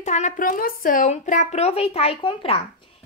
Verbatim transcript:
tá na promoção para aproveitar e comprar.